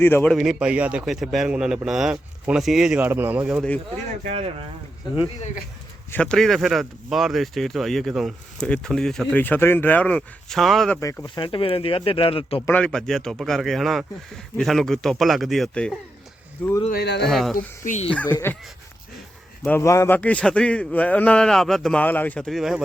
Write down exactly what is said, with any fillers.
ਦੀ rubber ਵੀ ਨਹੀਂ ਪਾਈ ਆ ਦੇਖੋ ਇੱਥੇ ਬੈਰਿੰਗ ਉਹਨਾਂ ਨੇ ਬਣਾਇਆ ਹੁਣ ਅਸੀਂ ਇਹ ਜਗਾੜ ਬਣਾਵਾਂਗੇ ਉਹਦੇ ਛਤਰੀ ਤਾਂ ਫਿਰ ਬਾਹਰ ਦੇ ਸਟੇਟ ਤੋਂ ਆਈ ਹੈ ਕਿਤੋਂ ਇੱਥੋਂ ਦੀ ਛਤਰੀ ਛਤਰੀ ਡਰਾਈਵਰ ਨੂੰ ਛਾਂ ਦਾ ਤਾਂ ਇੱਕ ਪਰਸੈਂਟ ਵੀ ਰਹਿੰਦੀ ਅੱਧੇ ਡਰਾਈਵਰ ਧੁੱਪ ਨਾਲ ਹੀ ਭੱਜਿਆ ਧੁੱਪ ਕਰਕੇ ਹੈ ਨਾ ਵੀ ਸਾਨੂੰ ਧੁੱਪ ਲੱਗਦੀ ਉੱਤੇ ਬਾਕੀ ਛਤਰੀ ਉਹਨਾਂ ਦਾ ਆਪਣਾ ਦਿਮਾਗ ਲਾ ਕੇ ਛਤਰੀ ਵੈਸੇ